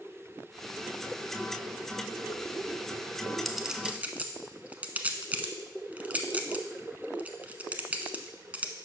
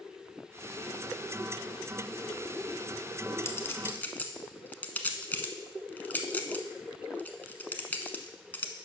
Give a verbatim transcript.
(no speech)